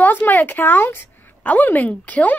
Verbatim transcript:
lost my account, I would have been killing